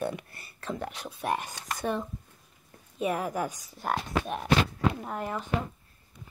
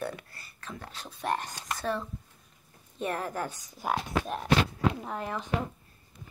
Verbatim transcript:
then comes out so fast. So yeah, that's that's that. And I also